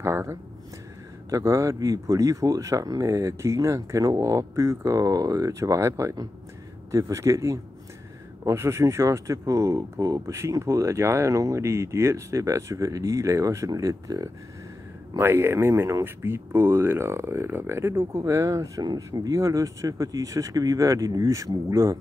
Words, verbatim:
pakker. Der gør, at vi på lige fod sammen med Kina kan nå at opbygge og tilvejebringe det forskellige. Og så synes jeg også det på, på, på sin måde, at jeg er nogle af de, de ældste, i hvert fald lige laver sådan lidt uh, Miami med nogle speedbåde, eller, eller hvad det nu kunne være, sådan, som vi har lyst til, fordi så skal vi være de nye smuglere.